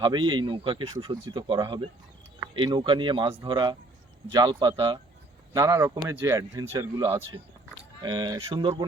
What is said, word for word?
ভাবেই এই নৌকাকে সুসজ্জিত করা হবে। এই নৌকা নিয়ে মাছ ধরা, জাল পাতা, নানা রকমের যে অ্যাডভেঞ্চারগুলো আছে সুন্দরবন